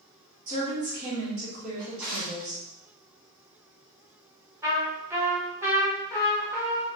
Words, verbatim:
Servants came in to clear the tables.